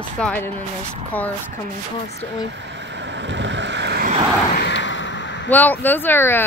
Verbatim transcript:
Side, and then there's cars coming constantly. Well, those are uh